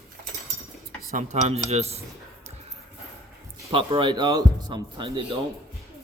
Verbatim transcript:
Sometimes you just pop right out, sometimes they don't.